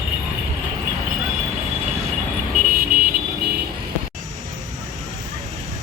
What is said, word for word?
(no speech)